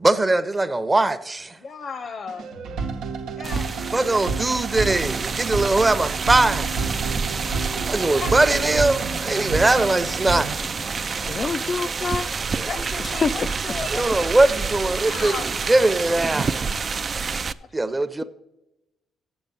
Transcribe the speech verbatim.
Busting down just like a watch. Yeah. Fucking on Tuesday. Get the little hoe out my spine. Fucking with Buddy and them. Ain't even having like snot. That was your snot? I don't know what you're doing. This bitch is giving it out. Yeah, little Joe.